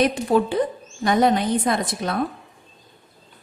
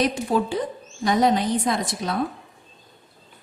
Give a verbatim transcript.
சேர்த்து போட்டு நல்லா நைஸாக அரைச்சிக்கலாம்.